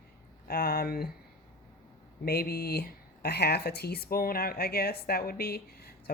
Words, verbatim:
um, maybe a half a teaspoon, I, I guess that would be. So